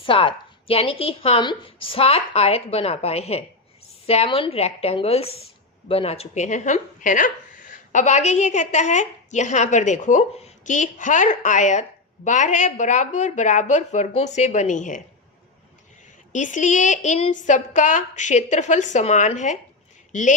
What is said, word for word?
सात, यानी कि हम सात आयत बना पाए हैं, सेवन रेक्टेंगल्स बना चुके हैं हम, है ना। अब आगे ये कहता है, यहाँ पर देखो कि हर आयत बारह बराबर बराबर वर्गों से बनी है, इसलिए इन सबका क्षेत्रफल समान है,